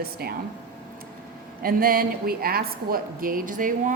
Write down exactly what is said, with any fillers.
this down. And then we ask what gauge they want.